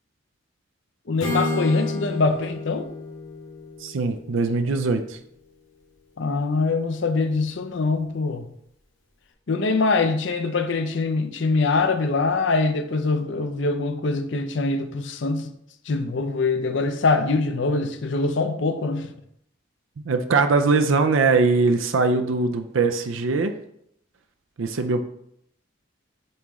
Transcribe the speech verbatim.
O Neymar foi antes do Mbappé, então? Sim, dois mil e dezoito. Ah, eu não sabia disso não, pô. E o Neymar, ele tinha ido para aquele time, time árabe lá, aí depois eu, eu vi alguma coisa que ele tinha ido pro Santos de novo, e agora ele saiu de novo, ele jogou só um pouco, né? É por causa das lesões, né? Aí ele saiu do, do P S G, recebeu